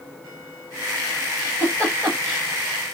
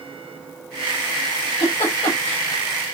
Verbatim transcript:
(no speech)